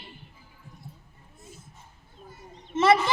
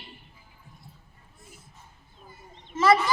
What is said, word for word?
मग